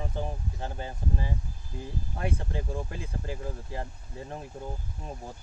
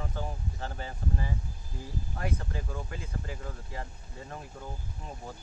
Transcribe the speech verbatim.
किसान भाई सब ने भी आई स्प्रे करो, पहली स्प्रे करो जो कि लेनो ही करो, वो बहुत